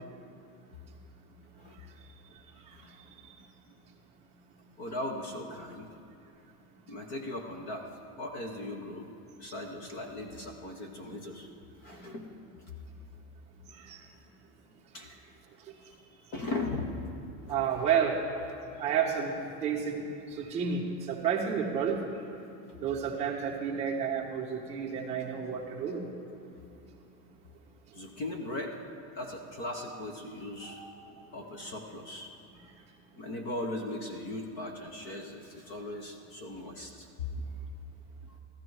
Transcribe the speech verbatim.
Oh, that would be so kind. I might take you up on that. What else do you grow besides your slightly disappointed tomatoes? Uh, well, I have some basic zucchini, surprisingly prolific. Though sometimes I feel like I have more zucchini than I know what to do with. Zucchini bread? That's a classic way to use up a surplus. My neighbor always makes a huge batch and shares it. It's always so moist.